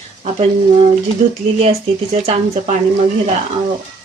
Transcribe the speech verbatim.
आपण जी धुतलेली असते तिचं चांगचं पाणी मग हिला